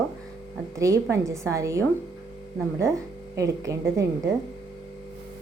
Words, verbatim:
അത്രയും പഞ്ചസാരയും നമ്മൾ എടുക്കേണ്ടതുണ്ട്.